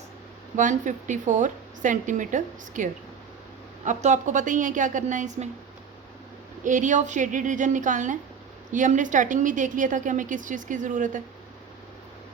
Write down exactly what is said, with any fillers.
One fifty four centimetre square. अब तो आपको पता ही है क्या करना है, इसमें एरिया ऑफ शेडेड रीजन निकालना है। ये हमने स्टार्टिंग में देख लिया था कि हमें किस चीज़ की ज़रूरत है,